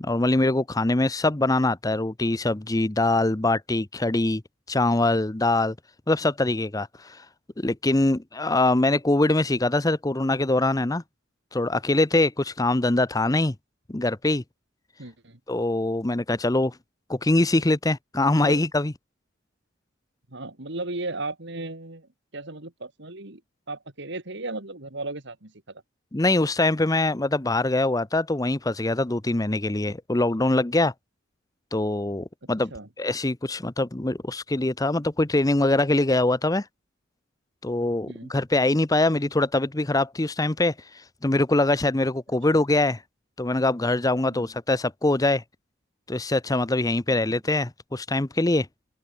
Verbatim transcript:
Normally मेरे को खाने में सब बनाना आता है, रोटी सब्जी दाल बाटी खड़ी चावल दाल, मतलब सब तरीके का। लेकिन अ, मैंने कोविड में सीखा था सर, कोरोना के दौरान है ना, थोड़ा अकेले थे, कुछ काम धंधा था नहीं घर पे ही। हम्म। तो मैंने कहा चलो कुकिंग ही सीख लेते हैं, काम आएगी कभी। हाँ मतलब ये आपने कैसा, मतलब पर्सनली आप अकेले थे या मतलब घर वालों के साथ में सीखा था? नहीं उस टाइम पे मैं मतलब बाहर गया हुआ था, तो वहीं फंस गया था दो तीन महीने के लिए, वो लॉकडाउन लग गया। तो मतलब अच्छा। ऐसी कुछ मतलब मे- उसके लिए था, मतलब कोई ट्रेनिंग वगैरह के लिए गया हुआ था मैं। तो हम्म। घर पे आ ही नहीं पाया, मेरी थोड़ा तबीयत भी खराब थी उस टाइम पे। तो मेरे को लगा शायद मेरे को कोविड हो गया है। तो मैंने कहा अब घर जाऊंगा तो हो सकता है सबको हो जाए, तो इससे अच्छा मतलब यहीं पे रह लेते हैं तो कुछ टाइम के लिए।